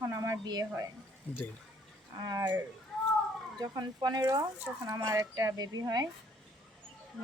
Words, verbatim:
তখন আমার বিয়ে হয়। আর যখন পনেরো তখন আমার একটা বেবি হয়।